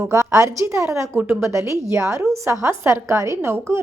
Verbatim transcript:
ಅರ್ಜಿದಾರರ ಕುಟುಂಬದಲ್ಲಿ ಯಾರೂ ಸಹ ಸರ್ಕಾರಿ ನೌಕರ